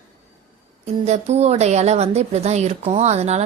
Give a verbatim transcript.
இந்த பூவோட இலை வந்து இப்படி தான் இருக்கும். அதனால